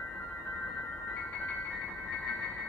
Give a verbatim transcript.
(no speech)